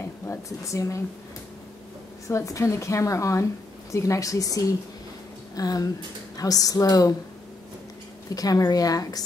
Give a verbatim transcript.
Okay, that's it zooming. So let's turn the camera on so you can actually see um, how slow the camera reacts.